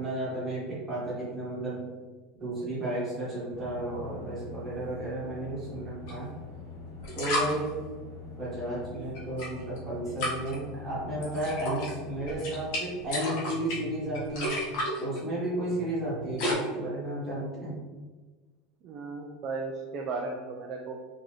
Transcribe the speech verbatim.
जाता मैं एक पाता कितना मतलब दूसरी बाइक्स का चलता और ऐसे वगैरह वगैरह मैंने भी सुन रखा है। तो बजाज में तो मतलब पल्सर में आपने बताया एन मेरे हिसाब से एन की सीरीज आती है, तो उसमें भी कोई सीरीज आती है उसके बारे में आप जानते हैं? हम्म, भाई उसके बारे में तो मेरे को